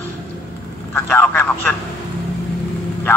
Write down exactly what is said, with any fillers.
Thân chào các em học sinh. Chào